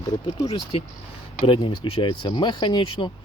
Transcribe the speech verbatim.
потужності. Передній міст включається механічно.